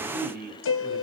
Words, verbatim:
Quindi